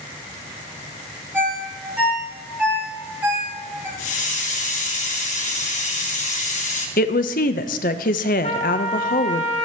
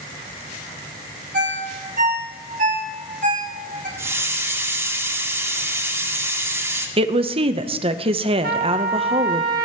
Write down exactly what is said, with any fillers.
It was he that stuck his head out of the hole